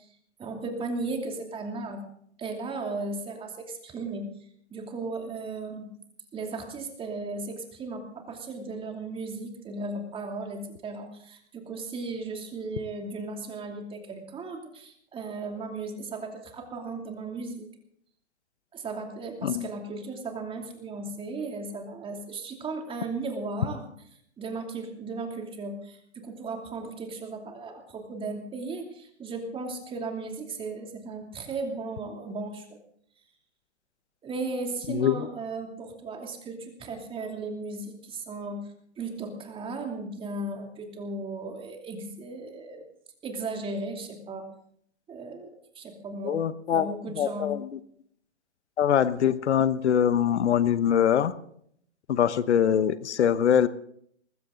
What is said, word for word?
On ne peut pas nier que c'est un art. Et l'art euh, sert à s'exprimer. Du coup, euh, les artistes euh, s'expriment à, à partir de leur musique, de leurs paroles, et cetera. Du coup, si je suis d'une nationalité quelconque, euh, ma musique, ça va être apparent de ma musique. Ça va, parce que la culture, ça va m'influencer. Ça va, je suis comme un miroir de ma, de ma culture. Du coup, pour apprendre quelque chose à, à propos d'un pays, je pense que la musique, c'est, c'est un très bon, bon choix. Mais sinon, oui. euh, pour toi, est-ce que tu préfères les musiques qui sont plutôt calmes ou bien plutôt ex, exagérées, je sais pas, euh, je sais pas moi, bon, ça, beaucoup de gens... Ça va dépendre de mon humeur, parce que c'est vrai,